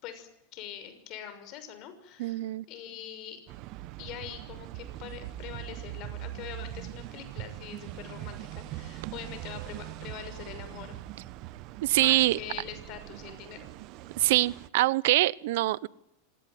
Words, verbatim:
pues que, que hagamos eso, ¿no? Ujú. Y, y ahí como que pare- prevalece el amor, aunque obviamente es una película así súper romántica, obviamente va a preva- prevalecer el amor más Sí, que el estatus y el dinero. sí, aunque no.